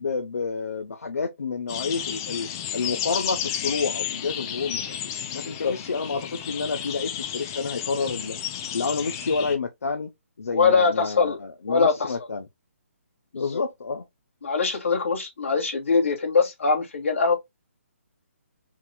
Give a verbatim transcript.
ب ب بحاجات من نوعية ال ال المقارنة في الطلوع أو في بداية الظهور مثلًا، لكن كميسي أنا ما أعتقدش إن أنا في لعيب في التاريخ كان هيكرر ال اللي عمله ميسي ولا هيمتعني زي ولا تحصل ولا تحصل بالضبط. آه معلش يا صديقي، بص معلش اديني دقيقتين بس هعمل فنجان قهوة.